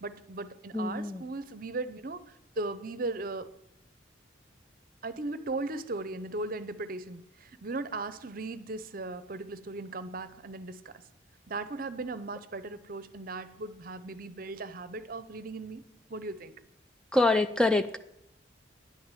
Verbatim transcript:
But but in our Mhm. schools we were, you know the we were uh, I think we were told the story and they told the interpretation. We were not asked to read this uh, particular story and come back and then discuss. That would have been a much better approach, and that would have maybe built a habit of reading in me. What do you think? Correct, correct.